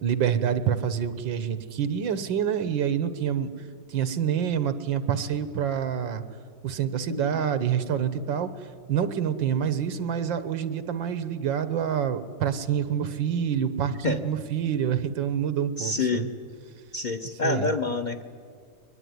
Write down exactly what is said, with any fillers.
liberdade para fazer o que a gente queria, assim, né? E aí não tinha, tinha cinema, tinha passeio para o centro da cidade, restaurante e tal. Não que não tenha mais isso, mas a, hoje em dia está mais ligado a pracinha com meu filho, parquinho é. com meu filho, então mudou um pouco. Sim, sim. Ah, normal, né?